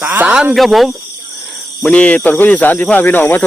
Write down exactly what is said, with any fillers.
สารครับผมวันนี้ต้นข้าวที่สารที่พาพี่น้องมา